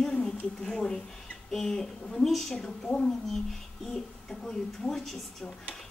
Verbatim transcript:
збірники, твори, вони ще доповнені і такою творчістю,